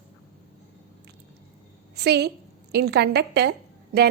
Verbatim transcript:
See, in conductor,